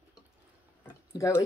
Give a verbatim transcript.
Go